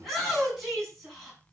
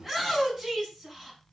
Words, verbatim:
oh jeez.